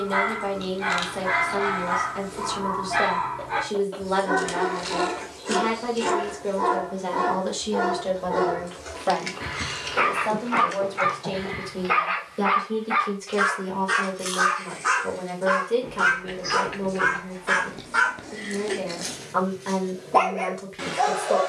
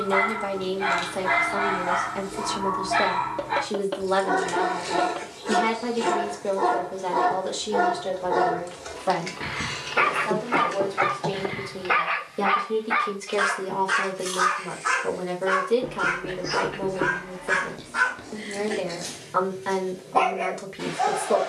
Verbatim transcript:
I know her by name and sight for some years, ever since her mother's death. She was the leaven in our household, and had by degrees grown to represent all that she understood by the word friend. Seldom that words were exchanged between them. The opportunity came scarcely often as they used much, but whenever it did come, it made a bright moment in her existence. Here and there, um, and on the mantelpiece, it still